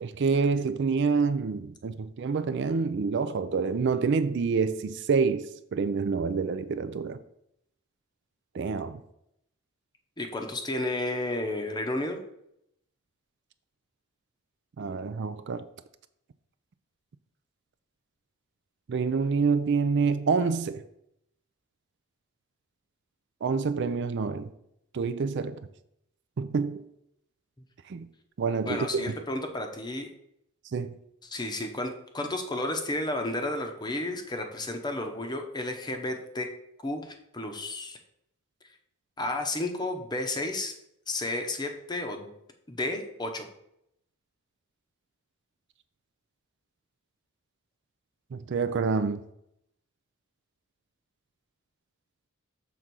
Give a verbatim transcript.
Es que se tenían, en sus tiempos tenían los autores. No, tiene dieciséis premios Nobel de la literatura. Damn. ¿Y cuántos tiene Reino Unido? A ver, déjame buscar. Reino Unido tiene once. once premios Nobel. Tuviste cerca. Bueno, Bueno, siguiente pregunta para ti. sí. Sí, sí. ¿cuán- ¿Cuántos colores tiene la bandera del arco iris que representa el orgullo L G B T Q plus? A cinco, B seis, C siete o D ocho. Me estoy acordando.